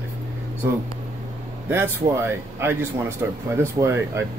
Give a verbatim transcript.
So that's why I just want to start playing. That's why I